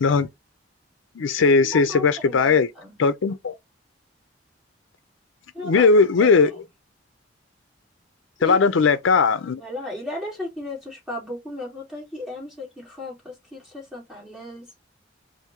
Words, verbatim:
Donc, c'est, c'est, c'est presque pareil. Donc, oui, oui, oui. C'est pas dans tous les cas. Voilà, il y a des gens qui ne touchent pas beaucoup, mais pourtant qui aiment ce qu'ils font parce qu'ils se sentent à l'aise